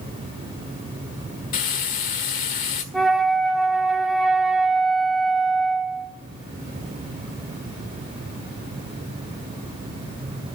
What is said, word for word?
(no speech)